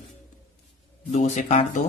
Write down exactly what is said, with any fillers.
दो से काट दो,